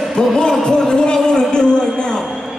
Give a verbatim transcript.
But more importantly, what I want to do right now